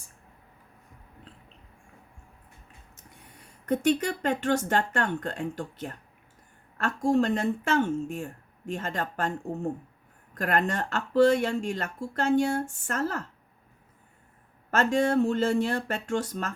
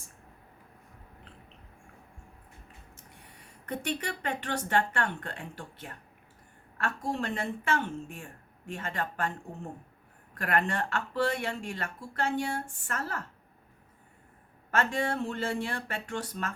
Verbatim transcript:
Ketika Petrus datang ke Antiokhia, aku menentang dia di hadapan umum kerana apa yang dilakukannya salah. Pada mulanya Petrus